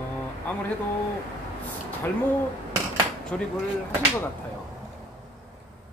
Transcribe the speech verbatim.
어, 아무래도 잘못 조립을 하신 것 같아요.